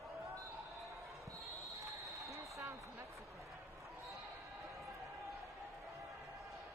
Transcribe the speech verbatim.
This sounds Mexican.